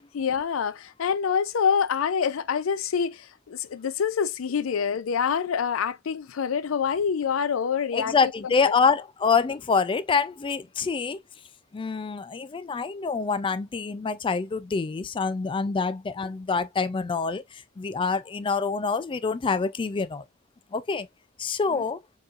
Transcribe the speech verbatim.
Yeah, and also I I just see s- this is a serial. They are uh, acting for it. Why you are overreacting Exactly, for they it? are earning for it, and we see. Mm, even I know one auntie in my childhood days, and, and that and that time and all. We are in our own house. We don't have a T V and all. Okay, so